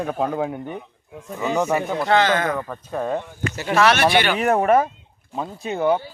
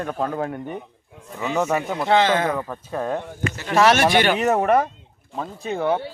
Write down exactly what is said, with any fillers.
పండు పండింది. రెండో దంటే మొత్తం పచ్చికాయ మీద కూడా మంచిగా